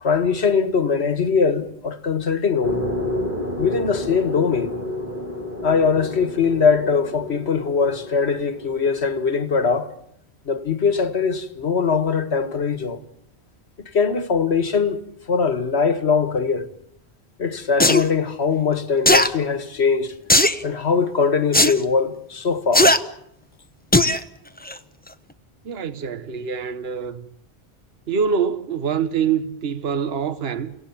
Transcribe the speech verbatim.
transition into managerial or consulting role within the same domain. I honestly feel that uh, for people who are strategy curious and willing to adapt, the B P O sector is no longer a temporary job. It can be foundation for a lifelong career. It's fascinating how much the industry has changed and how it continues to evolve so fast. Yeah, exactly. And uh, you know, one thing people often